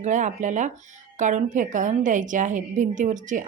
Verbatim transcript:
सगळ्या आपल्याला काढून फेकून द्यायचे आहेत भिंतीवरची